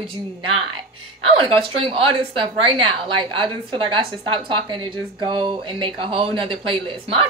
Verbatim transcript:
Would you not? I want to go stream all this stuff right now. Like, I just feel like I should stop talking and just go and make a whole nother playlist. My